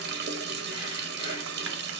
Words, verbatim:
(no speech)